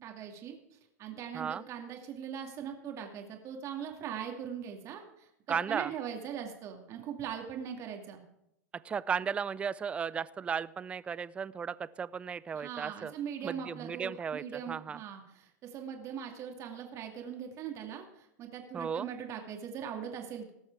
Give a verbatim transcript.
टाकायची आणि त्यानंतर हां. कांदा चिरलेला असतो ना, तो टाकायचा. तो चांगला फ्राय करून घ्यायचा. कच्चा कांदा? नाही ठेवायचा जास्त आणि खूप लाल पण नाही करायचा. अच्छा, कांद्याला म्हणजे असं अ, जास्त लाल पण नाही करायचं आणि थोडा कच्चा पण नाही ठेवायचा हां, असं. असं मीडियम मध्यम आपला तो मीडियम ठेवायचं. मीडियम हां, हां. हां, तसं मध्यम आचेवर चांगलं फ्राय करून घेतलं ना त्याला, मग त्यात थोडं हो. टोमॅटो टाकायचं जर आवडत असेल